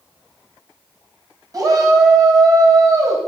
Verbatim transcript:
(no speech)